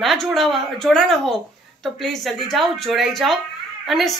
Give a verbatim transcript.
ના જોડાવા જોડાના હો તો પ્લીઝ જલ્દી જાઓ, જોડાઈ જાઓ અને